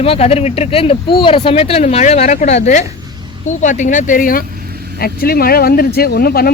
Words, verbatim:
கதிர் விட்டுருக்கு. இந்த பூ வர சமயத்தில் இந்த மழை வரக்கூடாது. பூ பார்த்தீங்கன்னா தெரியும். ஆக்சுவலி மழை வந்துருச்சு, ஒன்றும் பண்ண